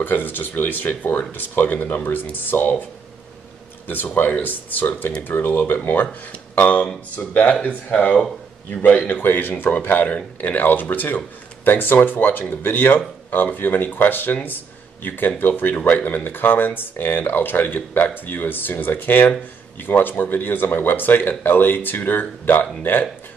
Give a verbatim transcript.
because it's just really straightforward. You just plug in the numbers and solve. This requires sort of thinking through it a little bit more. Um, so that is how you write an equation from a pattern in Algebra two. Thanks so much for watching the video. Um, if you have any questions, you can feel free to write them in the comments, and I'll try to get back to you as soon as I can. You can watch more videos on my website at L A tutor dot net.